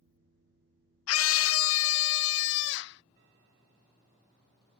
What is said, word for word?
(no speech)